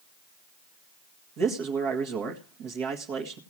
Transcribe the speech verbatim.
This is where I resort, is the isolation